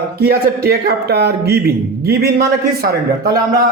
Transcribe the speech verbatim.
কি আছে take after giving, giving মানে কি সারেন্ডার। তাহলে আমরা